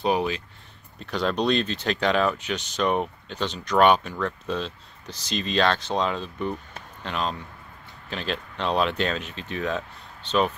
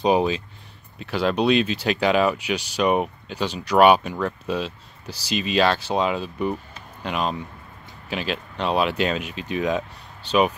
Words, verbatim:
slowly, because I believe you take that out just so it doesn't drop and rip the, the C V axle out of the boot, and um, gonna get a lot of damage if you do that. So